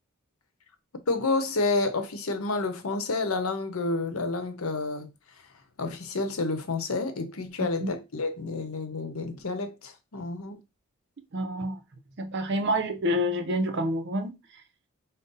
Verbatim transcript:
Au Togo, c'est officiellement le français, la langue, euh, la langue euh, officielle, c'est le français. Et puis, tu as les, Mhm. les, les- les- les- les dialectes. Mhm. Non, c'est pareil. Moi, je, euh, je viens du Cameroun.